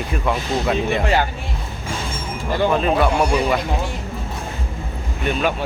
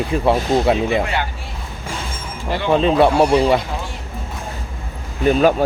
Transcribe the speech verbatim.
คือของคู่กันนี่แล้วพอลืมเลาะมาเบิ่งว่ะลืมเลาะ